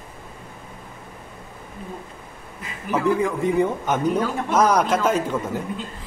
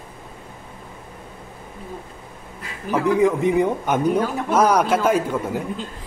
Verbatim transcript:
あ、微妙、微妙、あ、微妙、ああ、硬いってことね。